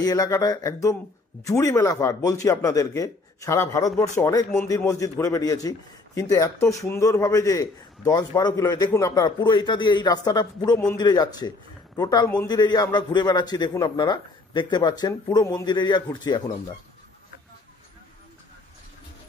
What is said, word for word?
এই এলাকাটা একদম জুড়ি মেলা ফাট বলছি আপনাদেরকে। সারা ভারতবর্ষে অনেক মন্দির মসজিদ ঘুরে বেরিয়েছি, কিন্তু এত সুন্দরভাবে যে দশ বারো কিলোমিটার দেখুন আপনারা, পুরো এটা দিয়ে এই রাস্তাটা পুরো মন্দিরে যাচ্ছে। টোটাল মন্দির এরিয়া আমরা ঘুরে বেড়াচ্ছি, দেখুন আপনারা দেখতে পাচ্ছেন পুরো মন্দির এরিয়া ঘুরছি এখন আমরা।